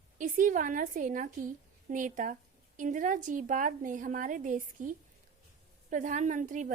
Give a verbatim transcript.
इसी वानर सेना की नेता इंदिरा जी बाद में हमारे देश की प्रधानमंत्री